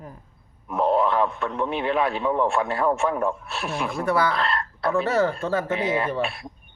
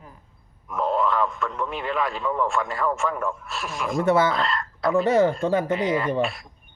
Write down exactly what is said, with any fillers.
บ่ครับเพิ่นบ่มีเวลาสิมาเว้าฝันให้เฮาฟังดอกมีแต่ว่าเอาโรเดอร์ตัวนั้นตัวนี้สิว่า